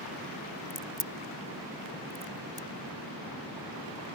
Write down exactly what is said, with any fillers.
(no speech)